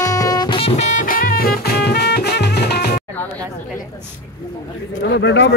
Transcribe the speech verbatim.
चलो बेटा।